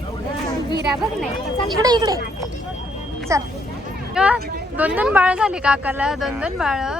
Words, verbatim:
विरा बघ नाही इकडे इकडे चल. दोन दोन बाळ झाले काकाला, दोन दोन बाळ.